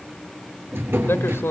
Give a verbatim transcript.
Danke schon.